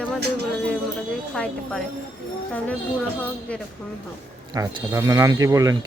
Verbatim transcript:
আমাদের বলে যে মোটা যদি খাইতে পারে তাহলে বুড়ো হোক যেরকমই হোক। আচ্ছা, আপনার নাম কি বললেন?